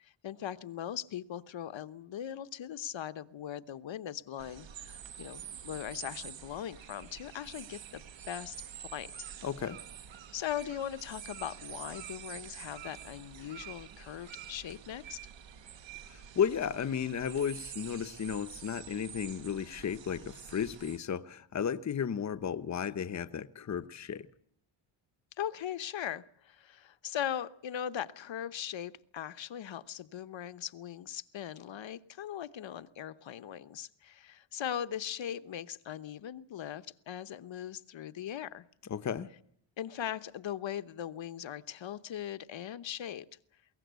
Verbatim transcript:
In fact, most people throw a little to the side of where the wind is blowing, you know, where it's actually blowing from to actually get the best flight. Okay. So, do you want to talk about why boomerangs have that unusual curved shape next? Well, yeah, I mean, I've always noticed, you know, it's not anything really shaped like a frisbee, so I'd like to hear more about why they have that curved shape. Okay, sure. So, you know, that curved shape actually helps the boomerang's wings spin like kind of like, you know, an airplane wings. So the shape makes uneven lift as it moves through the air. Okay. In fact, the way that the wings are tilted and shaped